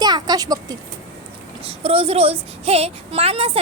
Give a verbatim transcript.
ते आकाश बघतील. रोज रोज हे मानासाठी